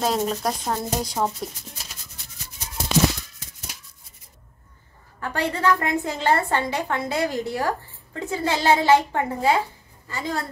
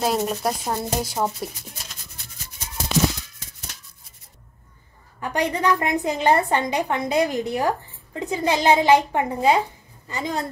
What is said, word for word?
எங்களுக்கு Sunday shopping. அப்போ இதுதான் ஃப்ரெண்ட்ஸ் எங்களோட சண்டே ஃபண்டே வீடியோ. பிடிச்சிருந்தா எல்லாரும் லைக் பண்ணுங்க. அது வந்து